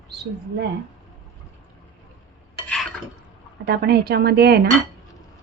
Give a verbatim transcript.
शिजलंय. आता आपण ह्याच्यामध्ये आहे ना